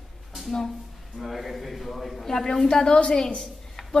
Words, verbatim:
No. La pregunta dos es...